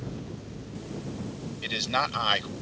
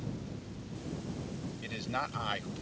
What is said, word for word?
It is not I who